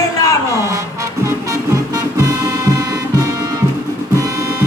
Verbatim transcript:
Milano.